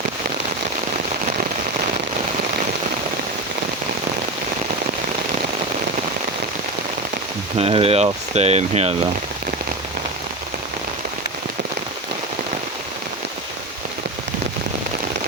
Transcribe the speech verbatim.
Maybe I'll stay in here though.